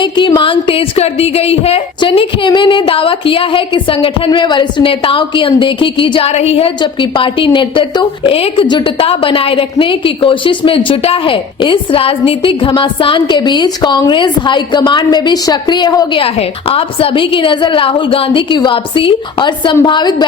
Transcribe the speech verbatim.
की मांग तेज कर दी गई है। चन्नी खेमे ने दावा किया है कि संगठन में वरिष्ठ नेताओं की अनदेखी की जा रही है, जबकि पार्टी नेतृत्व एकजुटता बनाए रखने की कोशिश में जुटा है। इस राजनीतिक घमासान के बीच कांग्रेस हाईकमान में भी सक्रिय हो गया है। आप सभी की नजर राहुल गांधी की वापसी और संभावित